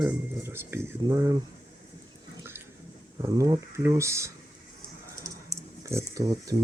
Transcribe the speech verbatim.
Зараз під'єднаємо. Анод плюс, катод